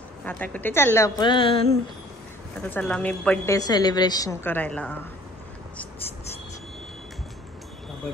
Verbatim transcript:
आता कुठे चाललो आपण? आता चाललो आम्ही बर्थडे सेलिब्रेशन करायला.